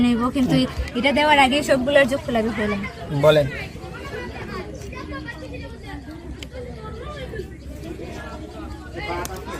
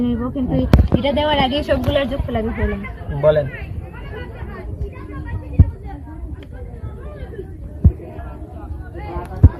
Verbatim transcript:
নেব, কিন্তু এটা দেওয়ার আগে সবগুলোর যোগ লাগে ফেলাম। বলেন